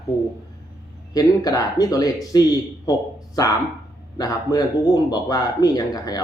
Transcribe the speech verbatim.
ปูเห็นกระดาษมีตัวเลขสี่หกสามนะครับเมื่อผู้อุ้มบอกว่ามียังกับให้